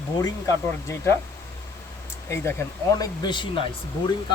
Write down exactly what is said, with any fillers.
boring cutwork যেটা, এই দেখেন অনেক বেশি নাইস বোরিং